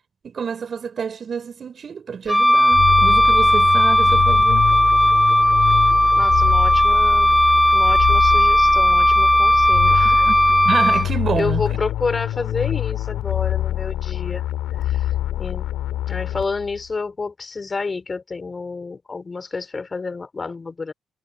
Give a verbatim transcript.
E começa a fazer testes nesse sentido pra te ajudar. Usa o que você sabe a seu favor. Nossa, uma ótima uma ótima sugestão, um ótimo conselho. Ah, que Eu bom. vou procurar fazer isso agora no meu dia. E, aí falando nisso eu vou precisar ir que eu tenho algumas coisas pra fazer lá lá no laboratório.